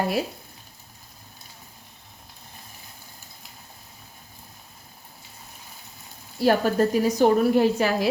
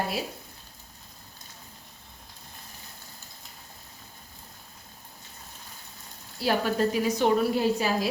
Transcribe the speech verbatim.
आहे। या पद्धतीने सोडून घ्यायचे आहेत।